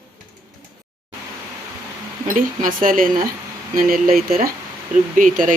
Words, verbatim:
ನೋಡಿ ಮಸಾಲೆನ ನಾನೆಲ್ಲ ಈ ಥರ ರುಬ್ಬಿ ಈ ಥರ